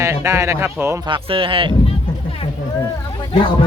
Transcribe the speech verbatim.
ได้นะครับผมฝากเสื้อให้